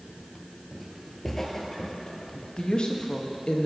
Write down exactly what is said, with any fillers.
Beautiful.